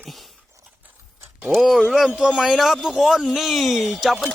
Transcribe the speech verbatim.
โอ้ยเริ่มตัวใหม่นะครับทุกคนนี่จับเป็น